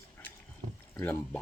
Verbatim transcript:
lambak.